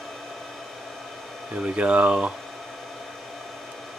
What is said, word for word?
Here we go.